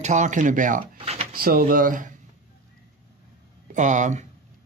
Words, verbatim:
talking about. So the uh,